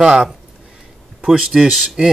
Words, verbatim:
top, push this in.